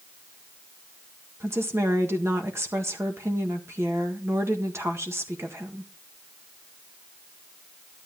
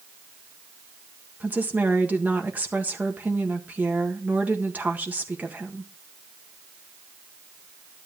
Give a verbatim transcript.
Princess Mary did not express her opinion of Pierre, nor did Natasha speak of him.